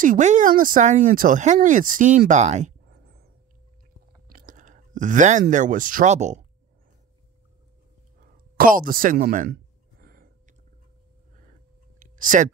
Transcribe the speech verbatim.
Lefty waited on the siding until Henry had steamed by. Then there was trouble, called the signalman. Said